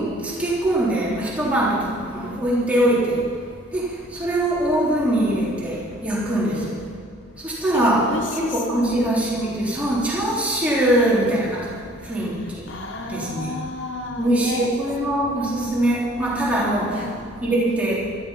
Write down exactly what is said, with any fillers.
漬け込んで一晩置いておいて、でそれをオーブンに入れて焼くんです。そしたら結構味が染みて、そうチャーシューみたいな雰囲気ですね。美味しい。これもおすすめ。まあ、ただの入れて